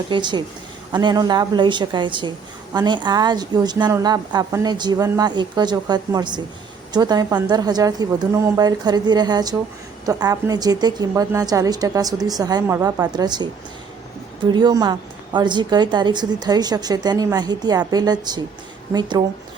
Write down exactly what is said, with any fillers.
શકે છે અને એનો લાભ લઈ શકાય છે અને આ યોજનાનો લાભ આપણને જીવનમાં એક જ વખત મળશે। જો તમે પંદર હજારથી વધુનો મોબાઈલ ખરીદી રહ્યા છો તો આપને જે તે કિંમતના ચાલીસ ટકા સુધી સહાય મળવા પાત્ર છે। વિડીયોમાં અરજી કઈ તારીખ સુધી થઈ શકશે તેની માહિતી આપેલ જ છે। મિત્રો,